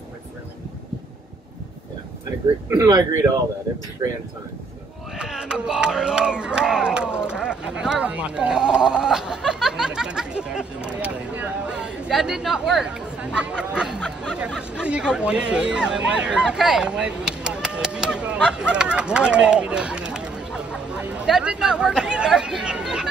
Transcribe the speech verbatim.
quite frankly. Yeah, I agree. I agree to all that. It was a grand time. So. And the bar is over! That did not work. You got one foot. Okay. That did not work either.